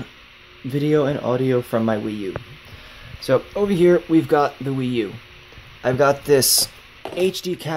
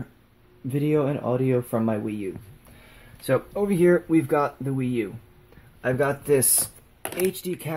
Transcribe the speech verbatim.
video and audio from my Wii U. So over here we've got the Wii U. I've got this H D camera.